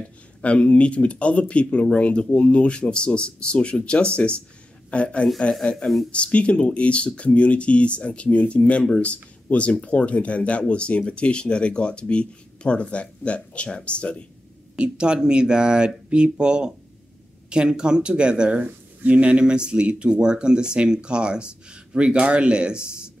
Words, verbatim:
um, meeting with other people around the whole notion of so social justice, and, and, and speaking about AIDS to communities and community members was important, and that was the invitation that I got to be part of that, that CHAMP study. It taught me that people can come together unanimously to work on the same cause, regardless